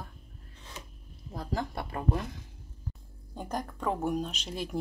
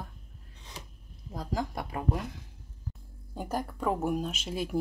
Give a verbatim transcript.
Ладно, попробуем. Итак, пробуем наши летние